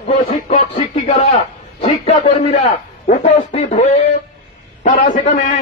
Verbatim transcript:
শিক্ষক শিক্ষিকারা শিক্ষাকর্মীরা উপস্থিত হয়ে তারা সেখানে